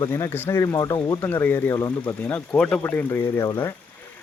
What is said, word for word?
பார்த்திங்கன்னா கிருஷ்ணகிரி மாவட்டம் ஊத்தங்கரை ஏரியாவில் வந்து பார்த்திங்கன்னா கோட்டப்பட்டின்ற ஏரியாவில்